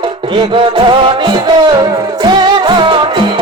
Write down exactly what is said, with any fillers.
এগো ধনী গো